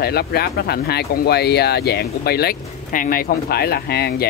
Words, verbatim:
Thể lắp ráp nó thành hai con quay dạng của Baylec. Hàng này không phải là hàng dạng